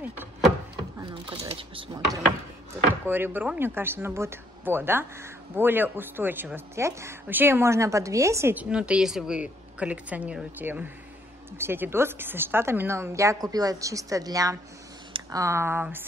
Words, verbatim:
А ну-ка, давайте посмотрим. Тут такое ребро, мне кажется, оно будет, вот, да, более устойчиво стоять. Вообще ее можно подвесить, ну-то если вы коллекционируете все эти доски со штатами, но я купила чисто для э,